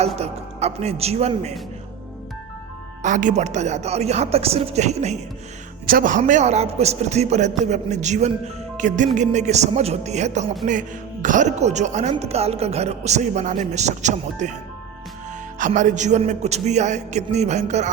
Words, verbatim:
साल तक अपने जीवन में आगे बढ़ता जाता है। और यहाँ तक सिर्फ यही नहीं है, जब हमें और आपको इस पृथ्वी पर रहते हुए अपने जीवन के दिन गिनने की समझ होती है तो हम अपने घर को, जो अनंत काल का घर, उसे भी बनाने में सक्षम होते हैं। हमारे जीवन में कुछ भी आए, कितनी भयंकर